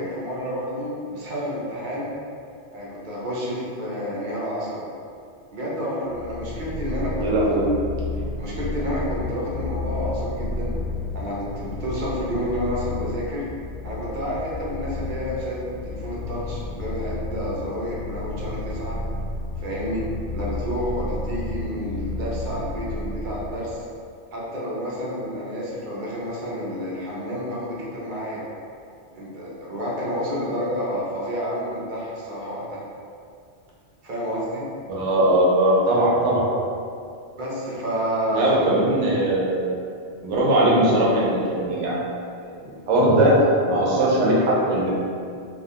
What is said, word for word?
مرة برضو بسبب الامتحان. يعني كنت هخش في رياضة عصبي. بجد هو انا مشكلتي ان انا يا كنت لهوي. مشكلتي ان انا كنت واخد الموضوع عصبي جدا. انا كنت بتوصل في اليوم ان انا مثلا بذاكر. انا كنت عارف انت من الناس اللي هي شايف تليفون التاتش وجايب حته زراير من اول شهر تسعه. فاهمني؟ لا بتروح ولا بتيجي من الدرس على البيت ومن البيت على الدرس. حتى لو مثلا انا اسف لو داخل مثلا الحمام باخد الكتاب معايا. انت الواحد كان واصل لدرجه فظيعه قوي من الضحك الصراحه وقتها. فاهم قصدي؟ اه اه اه طبعا طبعا. بس ف لا وكمان آه، برافو عليك بصراحه انك يعني الحوار ده ما اثرش عليك حتى البيت.